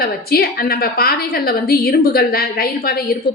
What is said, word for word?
வச்சு நம்ம பாதைகளில் வந்து இரும்புகள் ரயில் பாதை இருப்பு